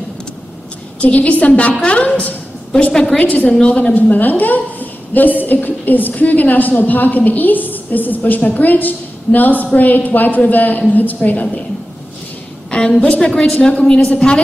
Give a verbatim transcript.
To give you some background, Bushbuck Ridge is in northern Mpumalanga. This is Kruger National Park in the east. This is Bushbuck Ridge, Nelspruit, White River, and Hoedspruit are there. Um, Bushbuck Ridge Local Municipality